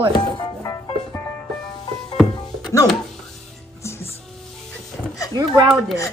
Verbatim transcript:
No! You're grounded.